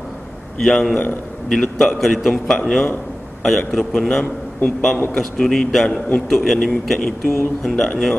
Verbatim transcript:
yang diletakkan di tempatnya, ayat ke dua puluh enam, umpama kasturi dan untuk yang demikian itu hendaknya